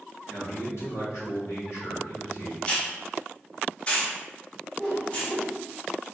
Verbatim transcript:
Now, the intellectual nature imitates